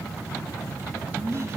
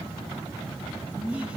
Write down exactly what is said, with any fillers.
(no speech)